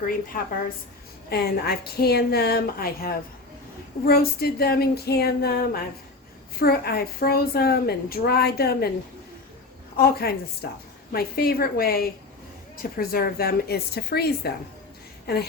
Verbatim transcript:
green peppers, and I've canned them. I have roasted them and canned them. I've fro- I froze them and dried them and all kinds of stuff. My favorite way to preserve them is to freeze them. And I